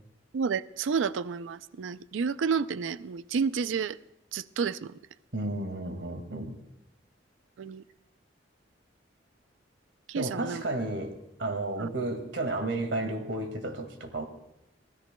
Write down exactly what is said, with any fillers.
そうで、そうだと思います。な留学なんてね、もう一日中ずっとですもんね。うんうんうんうん。本当に。で K も確さんはなんか、かに、あの、僕、去年アメリカに旅行行ってた時とか